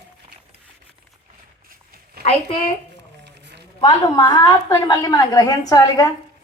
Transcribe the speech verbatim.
అయితే వాళ్ళు మహాత్మని మళ్ళీ మనం గ్రహించాలిగా.